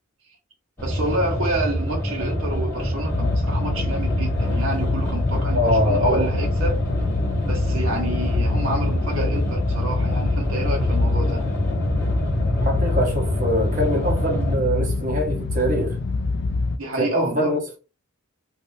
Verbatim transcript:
بس والله يا اخويا الماتش الانتر وبرشلونه كان بصراحه ماتش جامد جدا، يعني كله كان متوقع ان برشلونه هو اللي اه هيكسب. بس يعني هم عملوا مفاجاه الانتر بصراحه، يعني فانت ايه رايك في الموضوع ده؟ حقيقة شوف، كان من أفضل نصف نهائي في التاريخ. دي كان حقيقه أفضل والله. نصف